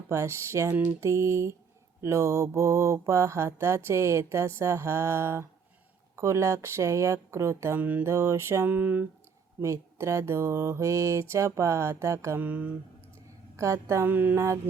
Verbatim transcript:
పశ్యంతి లోభోపహత చేతసః కులక్షయకృతం దోషం మిత్రదోహే చ పాతకం కథం న